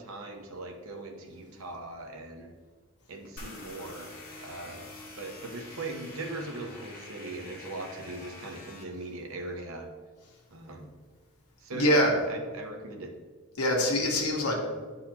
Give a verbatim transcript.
time to like go into Utah and and see more. Uh, but, but there's plenty. Denver's a real cool city, and there's a lot to do just kind of in the immediate area. Um, so yeah, I, I recommend it. Yeah, it, it seems like